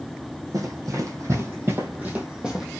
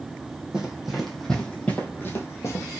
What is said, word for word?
(no speech)